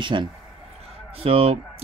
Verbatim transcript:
So